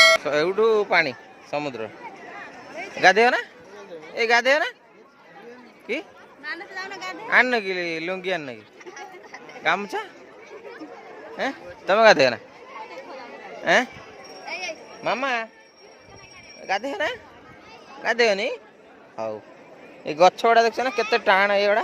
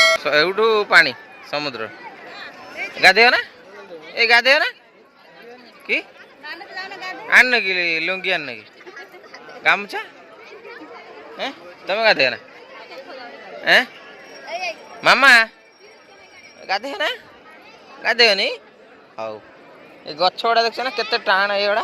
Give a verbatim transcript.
एठू पानी समुद्र गाधे ना ए गाधे ना कि आन कि लुंगी आन कि गामुछा तुम गाधे ना हैं मामा गाधे ना गाधे नहीं हाउ ये गछ गुड़ा देख ना केते टाण ये